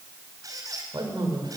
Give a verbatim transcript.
What noodles?